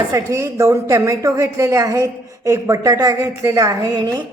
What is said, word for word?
त्यासाठी दोन टोमॅटो घेतलेले आहेत, एक बटाटा घेतलेला आहे आणि